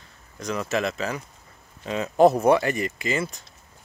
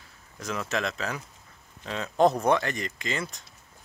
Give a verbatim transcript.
ezen a telepen, ahova egyébként